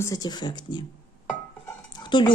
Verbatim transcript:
досить ефектні.